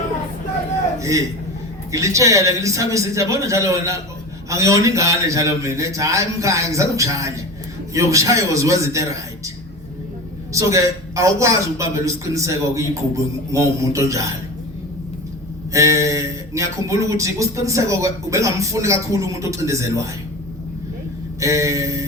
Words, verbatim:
Eh, ngilitshela ngilisame sithi yabona njalo wena angiyona ingane njalo mina ethi hayi mkhaya ngizakushaya. Ngiyokushaya ukuze wenze into right. So ke awukwazi ukubambela usiqiniseko kuyiqhubo ngomuntu onjalo. Eh ngiyakhumbula ukuthi usiqiniseko ubengamfuni kakhulu umuntu ocindezelwayo. Eh